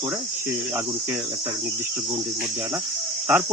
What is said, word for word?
করে সে আগুনকে একটা নির্দিষ্ট গণ্ডির মধ্যে আনা। তারপর